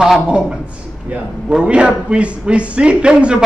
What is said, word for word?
aha moments. Yeah. Where we have we we see things about